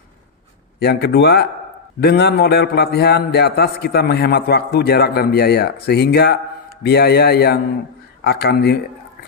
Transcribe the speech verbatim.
Yang kedua, dengan model pelatihan di atas kita menghemat waktu, jarak, dan biaya. Sehingga biaya yang akan di,